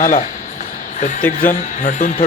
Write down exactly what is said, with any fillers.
आला प्रत्येकजण नटून थटून